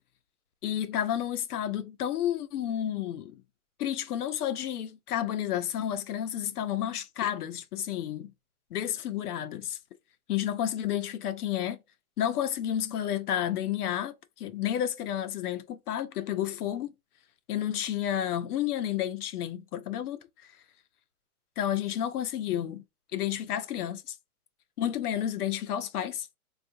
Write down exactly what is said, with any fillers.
E estava num estado tão crítico, não só de carbonização, as crianças estavam machucadas, tipo assim, desfiguradas. A gente não conseguiu identificar quem é, não conseguimos coletar D N A, porque, nem das crianças, nem do culpado, porque pegou fogo e não tinha unha, nem dente, nem couro cabeludo. Então a gente não conseguiu identificar as crianças, muito menos identificar os pais.